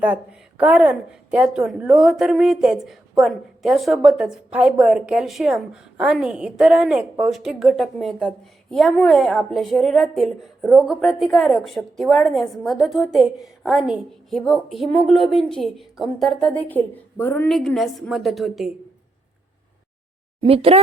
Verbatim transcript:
कारण त्यातून लोह तर मिळतेच, पण त्यासोबतच फायबर, कॅल्शियम आणि इतर अनेक पौष्टिक घटक मिळतात. यामुळे आपल्या शरीरातील रोगप्रतिकारक शक्ती वाढण्यास मदत होते आणि हिमो हिमोग्लोबिनची कमतरता देखील भरून निघण्यास मदत होते. मित्रांनो,